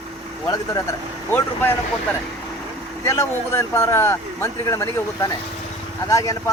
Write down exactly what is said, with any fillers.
ಒಳಗಿದ್ದವ್ರು ಹೇಳ್ತಾರೆ ಕೋಟಿ ರೂಪಾಯಿಯನ್ನು ಕೊಡ್ತಾರೆ. ಇದೆಲ್ಲ ಹೋಗೋದು ಏನಪ್ಪ ಅಂದ್ರೆ ಮಂತ್ರಿಗಳ ಮನೆಗೆ ಹೋಗುತ್ತಾನೆ. ಹಾಗಾಗಿ ಏನಪ್ಪ